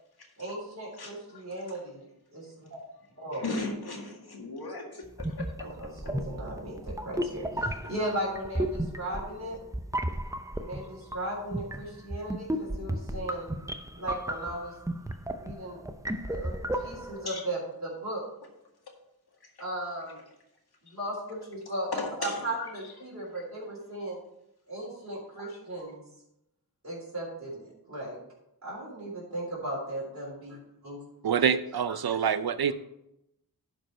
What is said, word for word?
Ancient Christianity is oh, what? To not meet the criteria. Yeah, like when they were describing it, when they were describing the Christianity, because it was saying, like when I was reading pieces of the, the book, um, Law Scriptures, well, Apocalypse Peter, but they were saying ancient Christians accepted it. Like, I wouldn't even think about that, them being. Well, they, oh, so like what they,